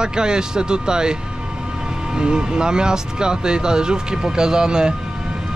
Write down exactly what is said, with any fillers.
Taka jeszcze tutaj namiastka tej talerzówki pokazane.